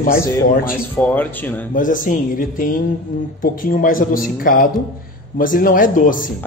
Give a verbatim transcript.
mais forte, mais forte, né? Mas assim, ele tem um pouquinho mais adocicado, uhum. mas ele não é doce.